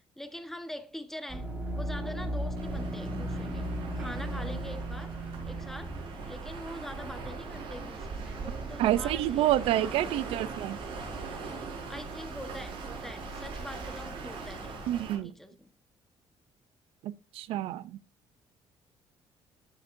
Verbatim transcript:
लेकिन हम देख टीचर हैं, वो ज़्यादा ना दोस्त नहीं बनते एक दूसरे के। खाना खा लेंगे एक बार एक साथ, लेकिन वो ज़्यादा बातें नहीं करते एक दूसरे से, तो वो तो ऐसा बाहर ईगो होता है क्या टीचर्स में? आई थिंक होता है, होता है, सच बात बताऊँ कि होता है हम्म। टीचर्स में। अच्छा।